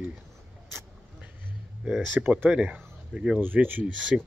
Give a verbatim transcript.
É, Cipotânea, peguei uns vinte e cinco